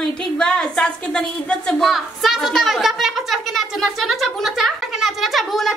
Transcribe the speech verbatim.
ठीक बा सास के तनी इज्जत से बोल। सास होता है गपे पर चढ़ के नाच नाच नाच बुनचा के नाच नाच बुनचा